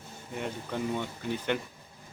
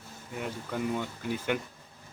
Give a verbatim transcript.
છે આ દુકાનનું કન્ડિશન.